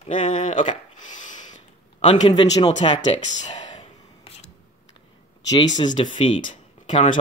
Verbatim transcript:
Eh, okay. Unconventional tactics. Jace's defeat. Counter